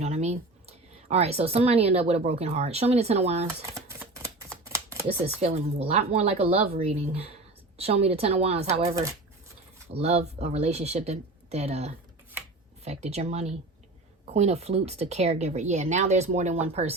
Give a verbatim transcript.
You know what I mean? All right, so somebody ended up with a broken heart. Show me the Ten of Wands. This is feeling a lot more like a love reading. Show me the Ten of Wands. However, love, a relationship that, that uh, affected your money. Queen of Flutes, the caregiver. Yeah, now there's more than one person.